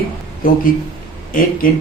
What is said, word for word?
क्योंकि एक